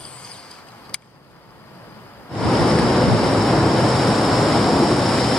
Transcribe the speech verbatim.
(no speech)